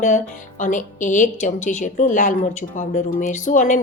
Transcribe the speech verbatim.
powder અને એક ચમચી જેટલું લાલ મરચું પાવડર ઉમેરશું અને